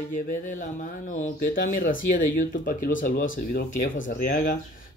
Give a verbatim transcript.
Llevé de la mano. ¿Qué tal mi racilla de YouTube? Aquí los saluda servidor Cleofas Arriaga.